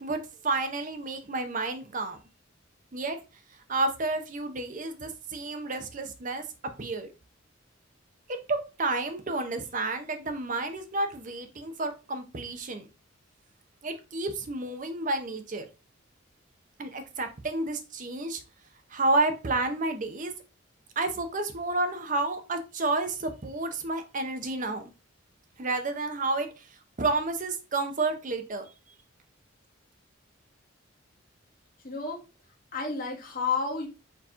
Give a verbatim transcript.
would finally make my mind calm. Yet, after a few days, the same restlessness appeared. It took time to understand that the mind is not waiting for completion, it keeps moving by nature. And accepting this change, how I plan my days, I focus more on how a choice supports my energy now rather than how it promises comfort later. You know, I like how